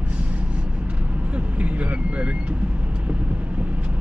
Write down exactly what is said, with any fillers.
Pilihan baru.